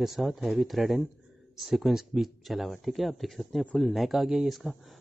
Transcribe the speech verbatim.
के साथ heavy thread and sequence भी चला हुआ है। ठीक है, आप देख सकते हैं फुल नेक आ गया ये इसका